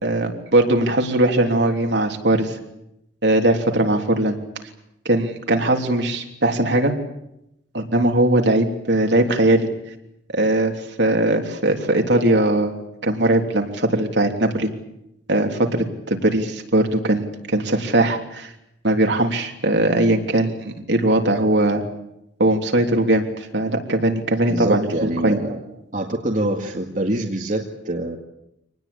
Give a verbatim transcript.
آه، برضه من حظه الوحش إن هو جه مع سكوارز. آه، لعب فترة مع فورلان. كان كان حظه مش أحسن حاجة. إنما هو لعيب آه، لعيب خيالي. آه، في في في إيطاليا كان مرعب لما الفترة اللي بتاعت نابولي. آه، فترة باريس برضو كان كان سفاح، ما بيرحمش. آه، أيا كان إيه الوضع، هو هو مسيطر وجامد. فلا، كافاني كافاني طبعا بالظبط في يعني القايمة. أعتقد هو في باريس بالذات